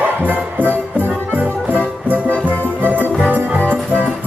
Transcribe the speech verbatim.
(no speech)